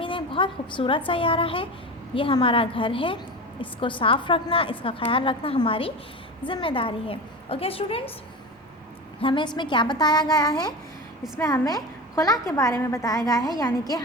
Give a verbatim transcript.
ये बहुत खूबसूरत सैयारा है, ये हमारा घर है, इसको साफ़ रखना, इसका ख्याल रखना हमारी ज़िम्मेदारी है। ओके स्टूडेंट्स, हमें इसमें क्या बताया गया है, इसमें हमें खुला के बारे में बताया गया है, यानी कि